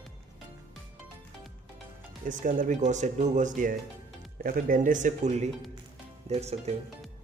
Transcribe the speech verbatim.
इसके अंदर भी गॉस है, दो गॉस दिया है। यहाँ पे बैंडेज से फुल्ली देख सकते हो।